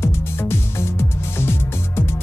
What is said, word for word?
(no speech)